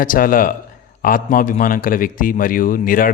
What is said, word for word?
చాలా ఆత్మాభిమానం కల వ్యక్తి మరియు నిరాడ